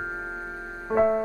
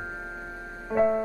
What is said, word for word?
(no speech)